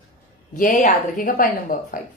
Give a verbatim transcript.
ये याद रखिएगा पॉइंट नंबर फाइव।